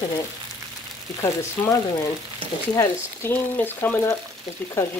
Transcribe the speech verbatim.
it because it's smothering. And see how the steam is coming up? It's because you